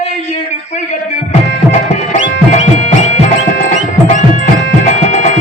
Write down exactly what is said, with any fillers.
எடுப்பை கட்டு